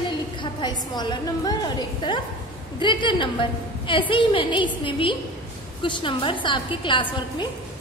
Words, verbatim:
लिखा था smaller number और एक तरफ ग्रेटर नंबर, ऐसे ही मैंने इसमें भी कुछ नंबर्स आपके क्लास वर्क में